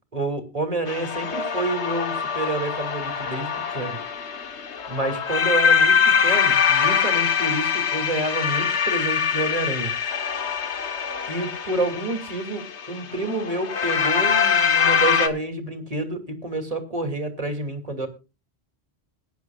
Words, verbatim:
O Homem-Aranha sempre foi o meu super-herói favorito desde pequeno. Mas quando eu era muito pequeno, justamente por isso, eu ganhava muitos presentes do Homem-Aranha. E por algum motivo, um primo meu pegou uma das aranhas de brinquedo e começou a correr atrás de mim quando eu